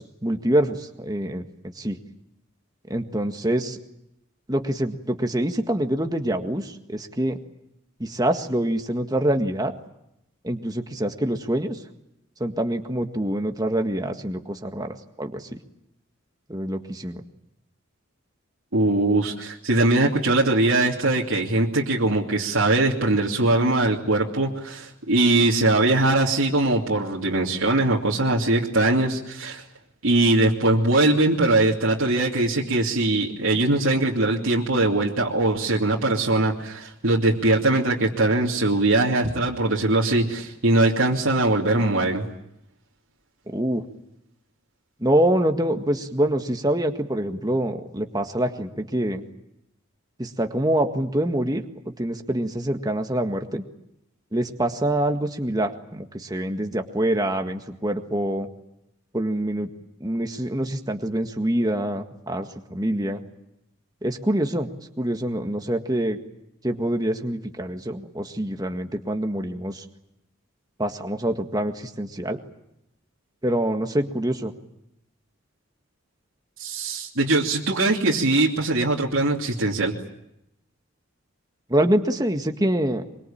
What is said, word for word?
multiversos eh, en, en sí. Entonces, lo que se, lo que se dice también de los déjà vus es que quizás lo viviste en otra realidad, e incluso quizás que los sueños son también como tú en otra realidad haciendo cosas raras o algo así. Entonces, es loquísimo. Uh, sí, también he escuchado la teoría esta de que hay gente que como que sabe desprender su alma del cuerpo y se va a viajar así como por dimensiones o cosas así extrañas y después vuelven, pero ahí está la teoría que dice que si ellos no saben calcular el tiempo de vuelta o si alguna persona los despierta mientras que están en su viaje astral, por decirlo así, y no alcanzan a volver, mueren. Uh, no, no tengo, pues bueno, sí sabía que, por ejemplo, le pasa a la gente que está como a punto de morir o tiene experiencias cercanas a la muerte, les pasa algo similar, como que se ven desde afuera, ven su cuerpo, por un minuto, unos, unos instantes ven su vida, a su familia. Es curioso, es curioso, no, no sé a qué, qué podría significar eso, o si realmente cuando morimos pasamos a otro plano existencial, pero no sé, curioso. De hecho, si tú crees que sí pasarías a otro plano existencial. Realmente se dice que